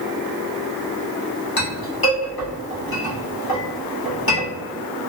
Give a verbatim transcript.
(no speech)